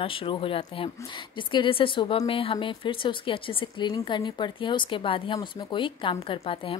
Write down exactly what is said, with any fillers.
शुरू हो जाते हैं, जिसकी वजह से सुबह में हमें फिर से उसकी अच्छे से क्लीनिंग करनी पड़ती है। उसके बाद ही हम उसमें कोई काम कर पाते हैं।